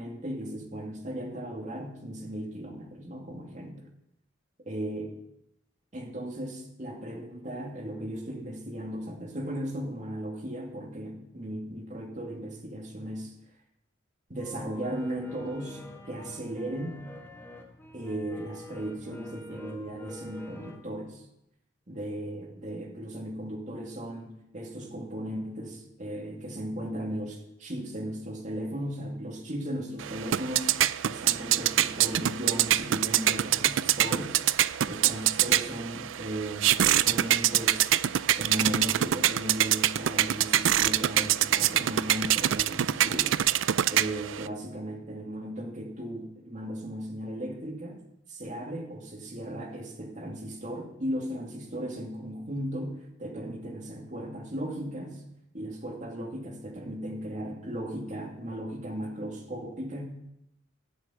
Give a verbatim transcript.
y dices, bueno, esta llanta va a durar quince mil kilómetros, ¿no? Como ejemplo. Eh, entonces, la pregunta, eh, lo que yo estoy investigando, o sea, te estoy poniendo esto como analogía porque mi, mi proyecto de investigación es desarrollar métodos que aceleren eh, las predicciones de fiabilidad de semiconductores. De, de, los semiconductores son estos componentes eh, que se encuentran en los chips de nuestros teléfonos. O sea, los chips de nuestros teléfonos están compuestos por millones y millones de transistores. Los transistores son eh, que básicamente en el momento en que tú mandas una señal eléctrica se abre o se cierra este transistor, y los transistores en conjunto te permiten hacer puertas lógicas, y las puertas lógicas te permiten crear lógica, una lógica macroscópica